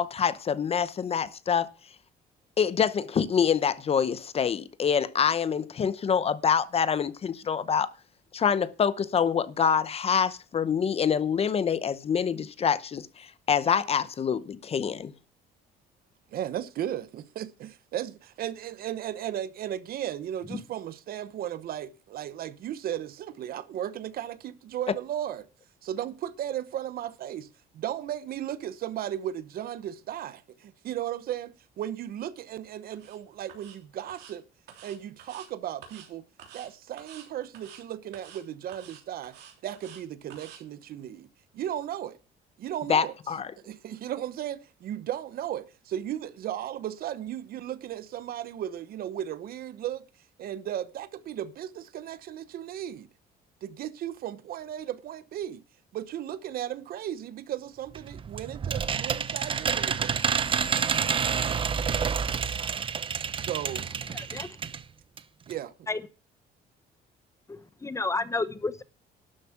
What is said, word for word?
types of mess and that stuff, it doesn't keep me in that joyous state. And I am intentional about that. I'm intentional about trying to focus on what God has for me and eliminate as many distractions as I absolutely can. Man, that's good. that's and and, and and and again, you know, just from a standpoint of like like like you said, it's simply I'm working to kind of keep the joy of the Lord. So don't put that in front of my face. Don't make me look at somebody with a jaundiced eye. You know what I'm saying? When you look at and, and, and, and like when you gossip and you talk about people, that same person that you're looking at with a jaundiced eye, that could be the connection that you need. You don't know it. You don't know that part. You know what I'm saying? You don't know it. So you, so all of a sudden, you you're looking at somebody with a you know with a weird look, and uh, that could be the business connection that you need to get you from point A to point B. But you're looking at him crazy because of something that went into went inside your So yeah, I, you know, I know you were